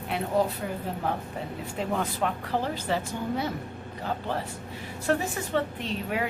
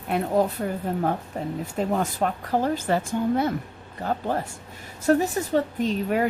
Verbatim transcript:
and offer them up. And if they want to swap colors, that's on them. God bless. So this is what the rare